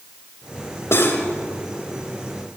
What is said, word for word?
(no speech)